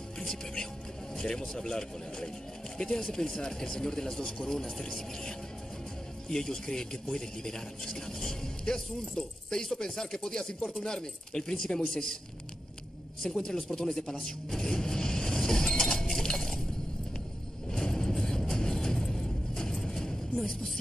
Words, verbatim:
Príncipe hebreo. Queremos hablar con el rey. ¿Qué te hace pensar que el señor de las dos coronas te recibiría? Y ellos creen que pueden liberar a los esclavos. ¿Qué asunto te hizo pensar que podías importunarme? El príncipe Moisés se encuentra en los portones de palacio. No es posible.